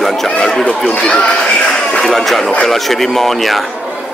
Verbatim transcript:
Lanciano, al video più di Lanciano per la cerimonia